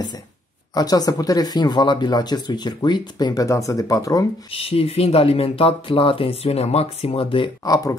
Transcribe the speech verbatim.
Această putere fiind valabilă acestui circuit pe impedanță de patru ohmi și fiind alimentat la tensiunea maximă de aproximativ